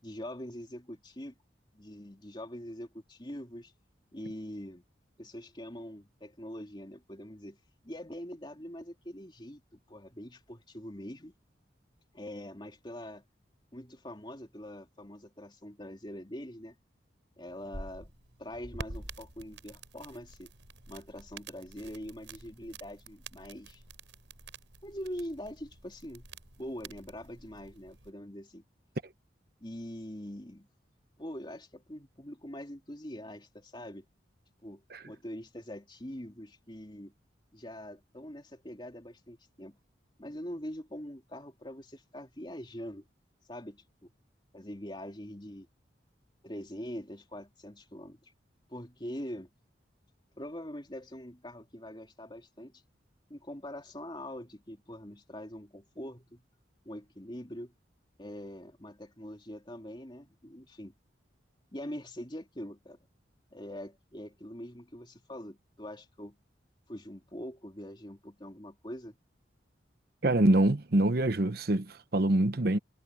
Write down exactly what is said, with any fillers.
de jovens executivos, de, de jovens executivos e pessoas que amam tecnologia, né, podemos dizer. E é B M W, mas aquele jeito, porra, bem esportivo mesmo, é, mas pela, muito famosa, pela famosa tração traseira deles, né, ela traz mais um foco em performance, uma tração traseira e uma dirigibilidade mais, uma dirigibilidade, tipo assim, boa, né, braba demais, né, podemos dizer assim. E, pô, eu acho que é para um público mais entusiasta, sabe? Tipo, motoristas ativos que já estão nessa pegada há bastante tempo. Mas eu não vejo como um carro para você ficar viajando, sabe? Tipo, fazer viagens de trezentos, quatrocentos quilômetros. Porque provavelmente deve ser um carro que vai gastar bastante em comparação à Audi, que, porra, nos traz um conforto, um equilíbrio, é, uma tecnologia também, né? Enfim. E a Mercedes é aquilo, cara. É, é aquilo mesmo que você falou. Tu acha que eu fugi um pouco, viajei um pouco em alguma coisa? Cara, não, não viajou. Você falou muito bem.